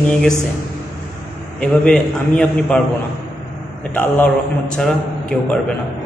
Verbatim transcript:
নিয়ে গেছে, এভাবে আমি আপনি পারবো না, এটা আল্লাহর রহমত ছাড়া কেউ পারবে না।